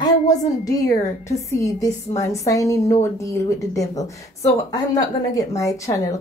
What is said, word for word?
I wasn't there to see this man signing no deal with the devil. So I'm not going to get my channel